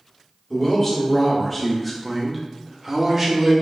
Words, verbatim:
"The Wells and robbers," he exclaimed. "How I should like